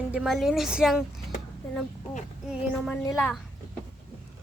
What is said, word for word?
Hindi malinis yung inuman nila.